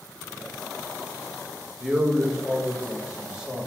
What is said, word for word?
The odor is all of us.